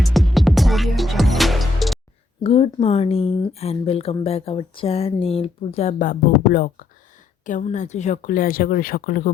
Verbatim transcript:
Good morning and welcome back our channel Puja Babu blog. কেমন আছো সকলে? আশা করি সকলে খুব